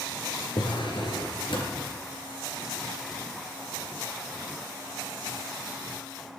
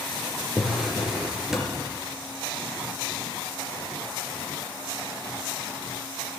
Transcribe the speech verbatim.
(no speech)